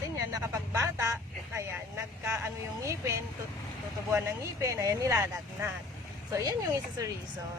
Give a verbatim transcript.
Yan, nakapagbata, ayan, nagka ano yung ngipin, tutubuan ng ngipin, ayan, nilalagnat. So, yan yung isa sa reason.